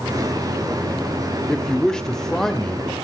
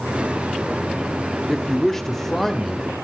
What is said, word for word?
If you wish to fry me,